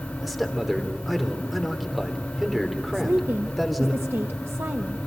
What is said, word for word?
A stepmother, idle, unoccupied, hindered, cramped. Sleeping that is, is the state of silence.